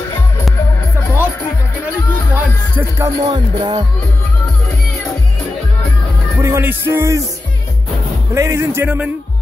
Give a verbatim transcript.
It's a ball trick, I can only do it once. Just come on, bruh. Putting on his shoes. Ladies and gentlemen,